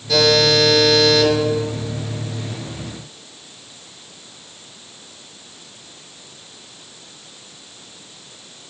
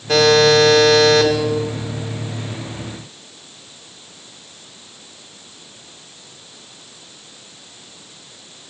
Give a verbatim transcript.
(no speech)